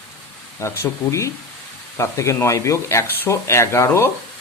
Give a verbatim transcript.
একশো কুড়ি, তার থেকে নয় বিয়োগ একশো এগারো